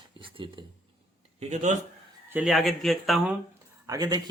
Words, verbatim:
स्थित है। ठीक है दोस्त, चलिए आगे देखता हूँ। आगे देखिए